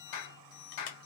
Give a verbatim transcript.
(no speech)